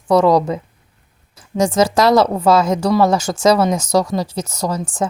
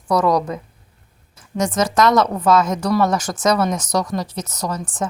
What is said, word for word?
хвороби. Не звертала уваги, думала, що це вони сохнуть від сонця.